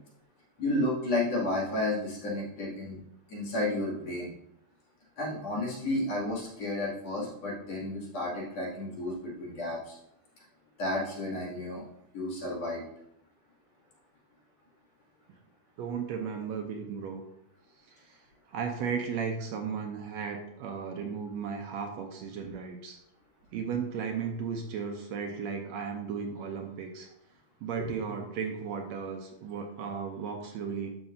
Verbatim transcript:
You looked like the Wi Fi is disconnected in, inside your brain. And honestly, I was scared at first, but then you started cracking jokes between gaps. That's when I knew you survived. Don't remember being bro. I felt like someone had uh, removed my half oxygen rights. Even climbing two stairs felt like I am doing Olympics. But your drink waters, wa- uh, walk slowly.